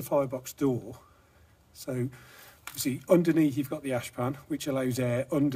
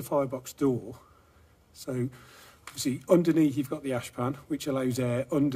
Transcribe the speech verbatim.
firebox door. So obviously underneath you've got the ash pan, which allows air under